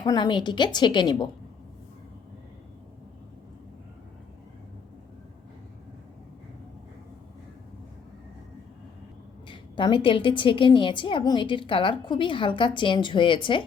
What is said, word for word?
এখন আমি এটিকে ছেঁকে নিব। তো আমি তেলটি ছেঁকে নিয়েছি এবং এটির কালার খুবই হালকা চেঞ্জ হয়েছে।